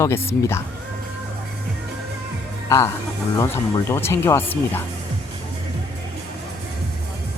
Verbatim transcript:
하겠습니다. 아, 물론 선물도 챙겨왔습니다.